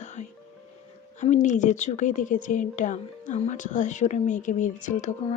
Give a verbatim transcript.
হয়। আমি নিজের চোখে দেখেছি এটা। আমার শ্বশুরের মেয়েকে বিয়ে দিয়েছিল, তখন